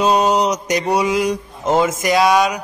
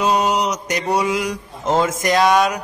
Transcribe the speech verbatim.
table और chair